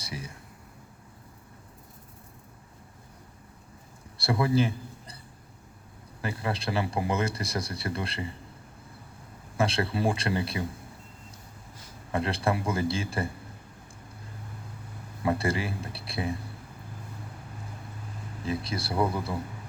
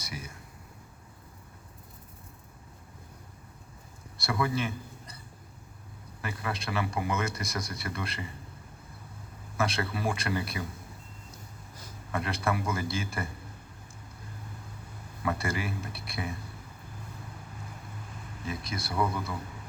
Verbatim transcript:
Сьогодні найкраще нам помолитися за ці душі наших мучеників, адже ж там були діти, матері, батьки, які з голоду